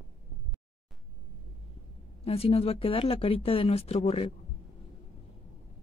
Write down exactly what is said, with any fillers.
Así nos va a quedar la carita de nuestro borrego.